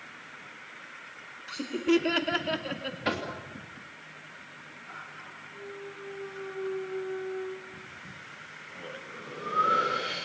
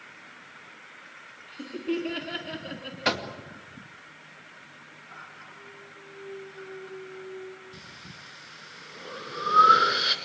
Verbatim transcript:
(no speech)